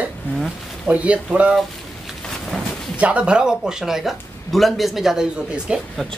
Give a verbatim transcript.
और ये थोड़ा ज्यादा भरा हुआ पोर्शन आएगा, दुल्हन बेस में ज्यादा यूज होते हैं इसके। अच्छा।